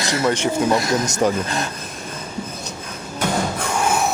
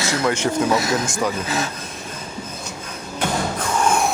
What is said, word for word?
Trzymaj się w tym Afganistanie.